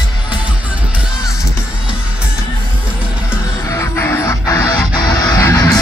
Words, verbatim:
(no speech)